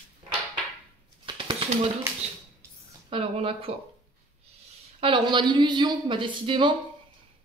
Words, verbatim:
ce mois d'août. Alors on a quoi? Alors on a l'illusion, bah décidément,